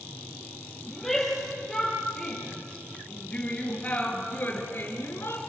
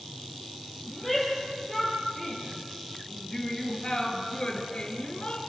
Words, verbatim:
Mister Peanut, do you have good aim?